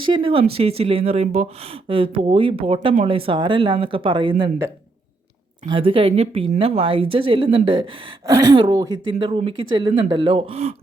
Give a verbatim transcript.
ചേച്ചി എന്നെ സംശയിച്ചില്ലേ എന്ന് പറയുമ്പോൾ പോയി പോട്ടെ മോളെ സാരല്ല എന്നൊക്കെ പറയുന്നുണ്ട്. അത് കഴിഞ്ഞ് പിന്നെ വൈജ ചെല്ലുന്നുണ്ട്, രോഹിത്തിൻ്റെ റൂമിലേക്ക് ചെല്ലുന്നുണ്ടല്ലോ.